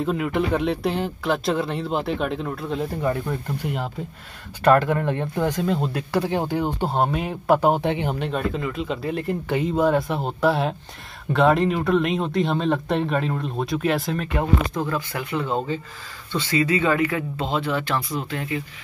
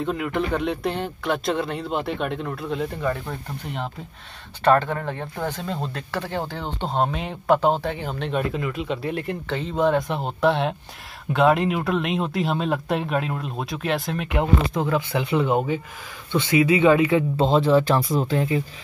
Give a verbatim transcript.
को न्यूट्रल कर लेते हैं। क्लच अगर नहीं दबाते गाड़ी को न्यूट्रल कर लेते हैं, गाड़ी को एकदम से यहाँ पे स्टार्ट करने लगे। तो ऐसे में हो दिक्कत क्या होती है दोस्तों, हमें पता होता है कि हमने गाड़ी को न्यूट्रल कर दिया, लेकिन कई बार ऐसा होता है गाड़ी न्यूट्रल नहीं होती, हमें लगता है कि गाड़ी न्यूट्रल हो चुकी है। ऐसे में क्या होगा दोस्तों, अगर आप सेल्फ लगाओगे तो सीधी गाड़ी का बहुत ज़्यादा चांसेस होते हैं कि